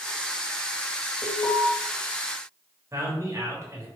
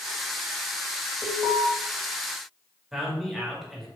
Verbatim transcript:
Found me out and